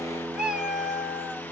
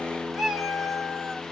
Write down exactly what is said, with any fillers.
(no speech)